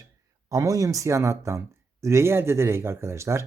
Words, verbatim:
amonyum siyanattan üreyi elde ederek arkadaşlar